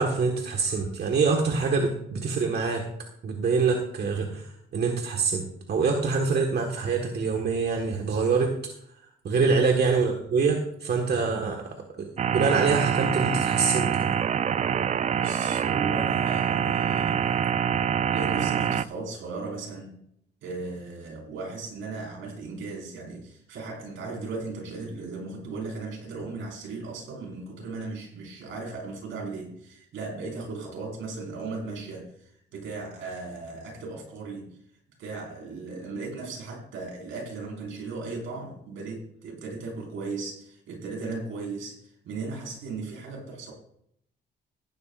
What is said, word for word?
تعرف ان انت اتحسنت؟ يعني ايه اكتر حاجة بت- بتفرق معاك، بتبين لك آه، ان انت اتحسنت؟ او ايه اكتر حاجة فرقت معاك في حياتك اليومية يعني اتغيرت غير العلاج يعني والأدوية، فانت بناء عليها حكمت ان انت اتحسنت يعني؟ بص هو انا يعني ليا نفسي في خطوات صغيره مثلا، أه واحس ان انا عملت انجاز يعني في حق. انت عارف دلوقتي انت مش قادر، زي ما كنت بقول لك انا مش قادر اقوم من على السرير اصلا من كتر ما انا مش مش عارف المفروض اعمل ايه. لا بقيت اخد خطوات مثلا، اقوم اتمشى بتاع، أه اكتب افكاري بتاع. ال- لما لقيت نفسي حتى الاكل اللي انا ما كانش له اي طعم، بديت ابتديت اكل كويس، ابتديت انام كويس. من هنا حسيت ان في حاجه بتحصل.